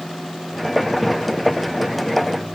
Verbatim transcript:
(no speech)